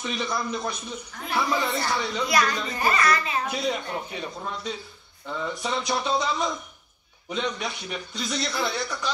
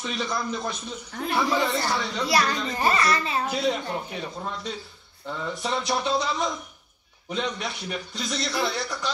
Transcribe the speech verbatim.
Qilinglar qanday qochdi? Hammalaring qaranglar, o'zinglarning ko'rsin. Kela yaqinroq, kela. Hurmatli, salam Chortoqdanmi? Ular yaxshi, televizorga qarang.